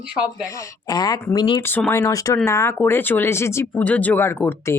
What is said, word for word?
সব দেখা। এক মিনিট সময় নষ্ট না করে চলে এসেছি পুজোর জোগাড় করতে।